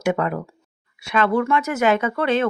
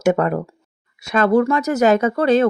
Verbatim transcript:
করতে পারো। সাবুর মাঝে জায়গা করে